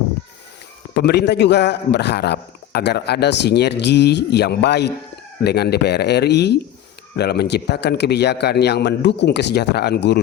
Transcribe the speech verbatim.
Pemerintah juga berharap agar ada sinergi yang baik dengan D P R R I dalam menciptakan kebijakan yang mendukung kesejahteraan guru